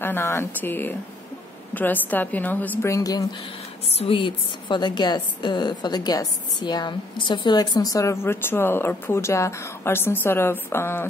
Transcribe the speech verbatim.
an auntie dressed up, you know, who's bringing sweets for the guests. Uh, for the guests, yeah. So I feel like some sort of ritual or puja or some sort of uh,